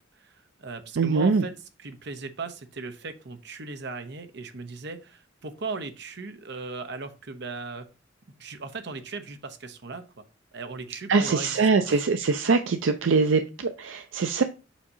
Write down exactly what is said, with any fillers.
Heu, parce que moi, en Mmh. fait, ce qui me plaisait pas, c'était le fait qu'on tue les araignées et je me disais: «Pourquoi on les tue, heu, alors que, bah, ju en fait, on les tuait juste parce qu'elles sont là, quoi. Et on les tue Ah pour c'est leur ça, c'est existence». c'est c'est ça qui te plaisait p c'est ça